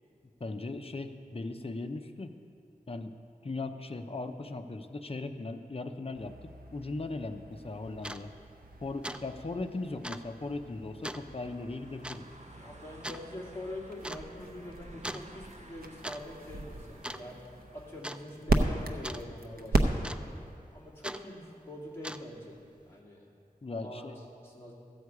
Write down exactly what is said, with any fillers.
Bence şey belli seviyenin üstü. Yani dünya şey Avrupa Şampiyonası'nda çeyrek final, yarı final yaptık. Ucundan elendik mesela Hollanda'ya. For, yani forvetimiz yok mesela. Forvetimiz olsa çok daha ileriye gidebilirdik. Bence forvetin yani yüzden çok üst bir isabet verilmesi. Yani atıyorum bizim bir ama çok iyi bir futbolcu değil bence. Yani, yani şey, aslında